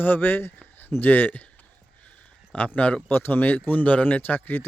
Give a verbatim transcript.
হবে যে আপনার প্রথমে কোন ধরনের চাকরিতে